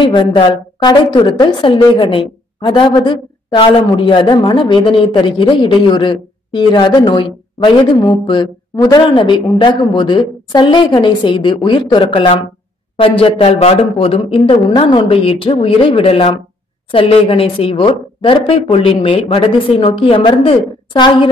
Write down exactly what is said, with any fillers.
வந்தால் கடைத்துறுத்தல் சல்லேகனை, அதாவது தாழ முடியாத மனவேதனையை தருகிற இடையூறு, தீராத நோய், வயது மூப்பு முதலானவை உண்டாகும் போது சல்லேகனை செய்து உயிர் துறக்கலாம். பஞ்சத்தால் வாடும் போதும் இந்த உண்ணா நோன்பை ஏற்று உயிரை விடலாம். சல்லேகனை செய்வோர் தர்ப்பை புல்லின் மேல் வடதிசை நோக்கி அமர்ந்து சாகிற